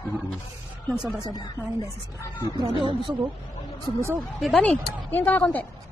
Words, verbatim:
Mm-hmm. Nang sobra-sobra, maraming beses pa. Mm-hmm. Grabe, oh, busog oh. Busog-busog. Eh, Bani, tingin ka nga konti.